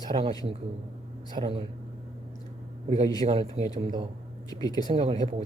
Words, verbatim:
사랑하신 그 사랑을 우리가 이 시간을 통해 좀 더 깊이 있게 생각을 해보고